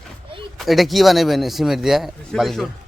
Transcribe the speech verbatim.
এটা কি বানাবেন সিমেন্ট দিয়ে বালি দিয়ে?